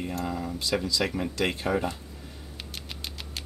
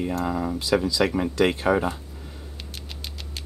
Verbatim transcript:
um, seven segment decoder.